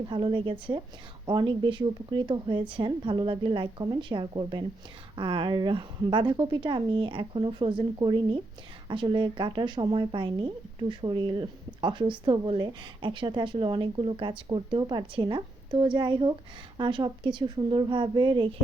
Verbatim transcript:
ভালো লেগেছে, অনেক বেশি উপকৃত হয়েছেন। ভালো লাগলে লাইক কমেন্ট শেয়ার করবেন। আর বাঁধাকপিটা আমি এখনও ফ্রোজেন করিনি, আসলে কাটার সময় পাইনি, একটু শরীর অসুস্থ বলে একসাথে আসলে অনেকগুলো কাজ করতেও পারছি না। তো যাই হোক, সব কিছু সুন্দরভাবে রেখে